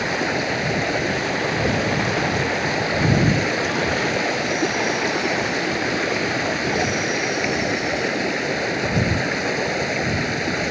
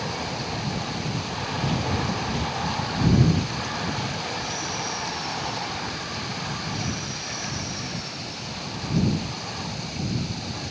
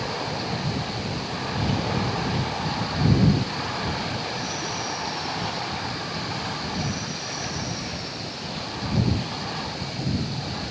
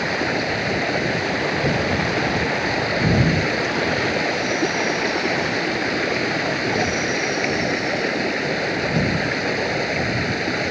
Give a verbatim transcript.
(no speech)